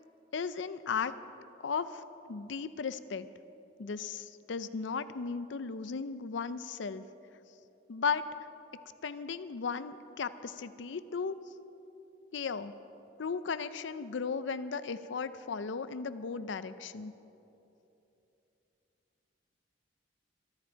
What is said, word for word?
is an act of deep respect. This does not mean to losing oneself, but expanding one capacity to care. True connection grow when the effort follow in the both direction.